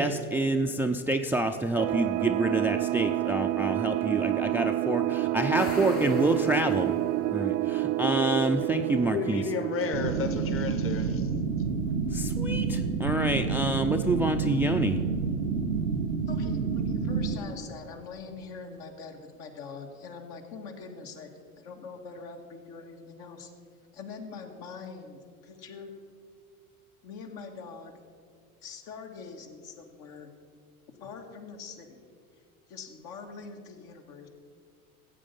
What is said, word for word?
Invest in some steak sauce to help you get rid of that steak. I'll, I'll help you. I, I got a fork. I have fork and will travel. All right. Um, thank you, Marquise. Medium rare, if that's what you're into. Sweet. All right. Um, let's move on to Yoni. Okay. When you first asked that, I'm laying here in my bed with my dog, and I'm like, oh my goodness, I, I don't know if I'd rather be doing anything else. And then my mind pictured me and my dog stargazing somewhere far from the city, just marveling at the universe.